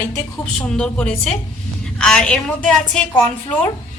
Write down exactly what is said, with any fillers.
খুব সুন্দর করেছে। আর এর মধ্যে আছে কর্নফ্লোর,